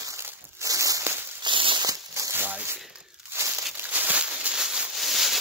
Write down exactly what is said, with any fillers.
like